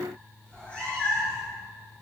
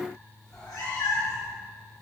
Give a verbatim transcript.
(no speech)